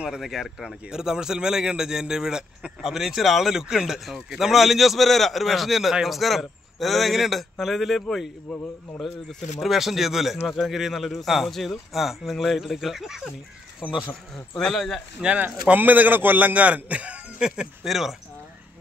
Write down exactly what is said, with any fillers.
പറയുന്ന ക്യാരക്ടറാണ് ചെയ്തത്. ഒരു തമിഴ് സിനിമയിലൊക്കെ ഉണ്ട് ജയൻ രവിയുടെ അഭിനയിച്ച ഒരാളുടെ ലുക്ക് ഉണ്ട്. നമ്മുടെ അലിൻ ജോസ് പെരേര ഒരു വേഷം ചെയ്യുന്നുണ്ട്. നമസ്കാരം. എങ്ങനെയുണ്ട്? നല്ല രീതിയിൽ പോയി. നമ്മുടെ ഒരു വേഷം ചെയ്തു അല്ലേ? നല്ലൊരു സംഭവം ചെയ്തു. നിങ്ങളെ ഏറ്റെടുക്കുക. സന്തോഷം. ഞാൻ പമ്മി നിൽക്കണ കൊല്ലംകാരൻ പേര് പറ.